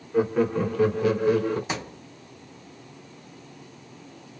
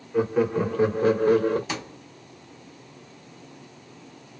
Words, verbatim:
(no speech)